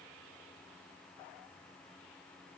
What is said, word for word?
(no speech)